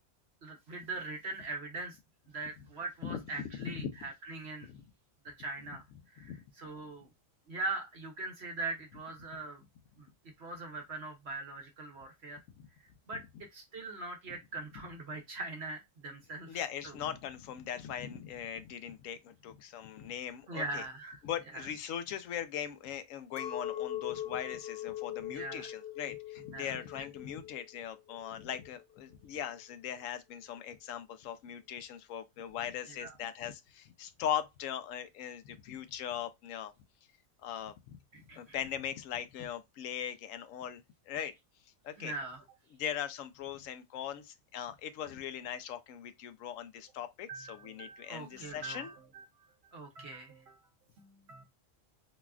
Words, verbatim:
with the written evidence that what was actually happening in the China. So yeah, you can say that it was a it was a weapon of biological warfare, but it's still not yet confirmed by China themselves. Yeah, it's So not confirmed. That's why I uh, didn't take took some name. Okay, yeah, but yeah, researchers were game uh, uh, going on on those viruses uh, for the yeah, mutations, right? They yeah, are trying to mutate. You know, uh, like uh, uh, yes, there has been some examples of mutations for uh, viruses yeah, that has stopped uh, uh, in the future. You know, uh, uh, pandemics like you know, plague and all, right? Okay, yeah. there are some pros and cons. Uh, it was really nice talking with you, bro, on this topic. So we need to end this Okay, bro. session. Okay.